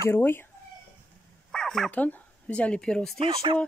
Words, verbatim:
герой. Вот он. Взяли первого встречного.